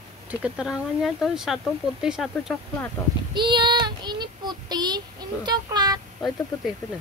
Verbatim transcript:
Di keterangannya itu satu putih, satu coklat toh. Iya, ini putih, ini hmm. coklat. Oh, itu putih benar.